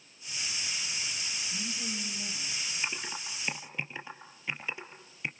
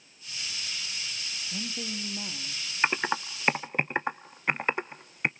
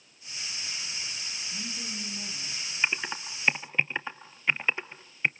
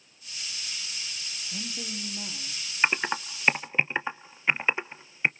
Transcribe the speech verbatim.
One thing in your mind.